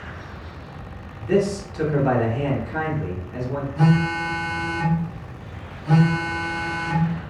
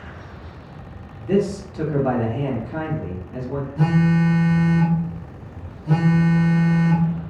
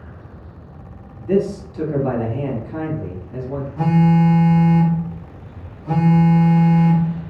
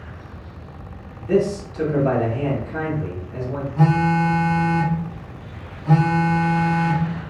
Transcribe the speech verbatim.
This took her by the hand kindly, as one